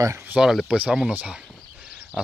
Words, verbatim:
Bueno, pues órale, pues vámonos a, a